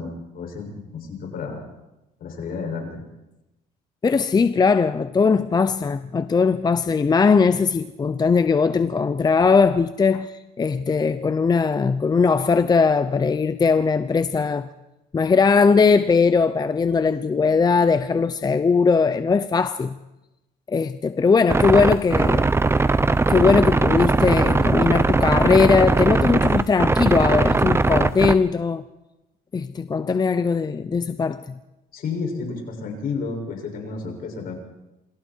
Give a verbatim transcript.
puede ser un impulsito para, para salir adelante. Pero sí, claro, a todos nos pasa, a todos nos pasa, y más en esa circunstancia que vos te encontrabas, ¿viste? Este, con una, con una oferta para irte a una empresa más grande, pero perdiendo la antigüedad, dejarlo seguro, eh, no es fácil. Este, pero bueno, qué bueno que, qué bueno que pudiste terminar tu carrera, te noto mucho más tranquilo ahora, estás más contento. Este, contame algo de, de esa parte. Sí, estoy mucho más tranquilo, pues tengo una sorpresa